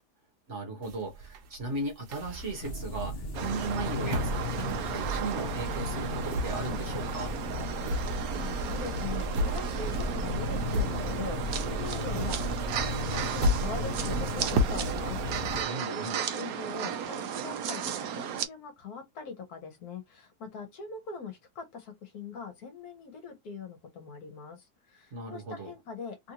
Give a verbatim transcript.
なるほど。ちなみに新しい説が人間関与や産業の開始にも影響することってあるんでしょうか？そうですね。新しい説が出てくるまでも、医療や科学が変わるっていうことはよくあります。変わったりとかですね、また注目度の低かった作品が前面に出るっていうようなこともあります。なこうしたるほど。変化で